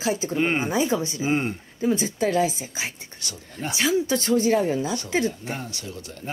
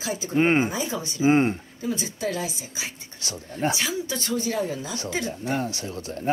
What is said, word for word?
帰ってくることはないかもしれない、うん、でも絶対来世帰ってくる。そうだよな。ちゃんと長寿ラーメンになってるって。そうだよな。そういうことだよな。